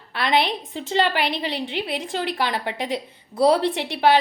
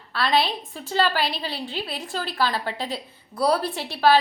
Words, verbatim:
அணை சுற்றுலா பயணிகளின்றி வெறிச்சோடி காணப்பட்டது. கோபிச்செட்டிப்பாளையம்